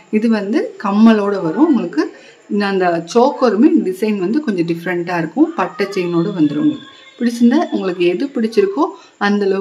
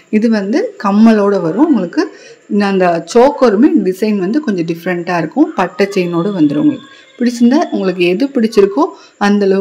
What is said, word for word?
இது வந்து கம்மலோட வரும். உங்களுக்கு அந்த சோக்கருமே டிசைன் வந்து கொஞ்சம் டிஃப்ரெண்ட்டாக இருக்கும். பட்டை செயினோடு வந்துடும். உங்களுக்கு பிடிச்சிருந்தா உங்களுக்கு எது பிடிச்சிருக்கோ அந்த